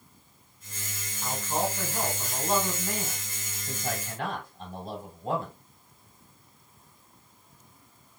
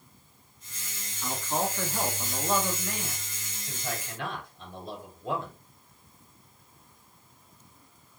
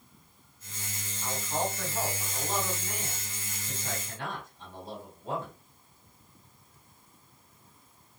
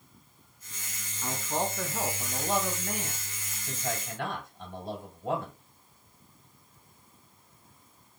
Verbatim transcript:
I'll call for help on the love of man, since I cannot on the love of woman.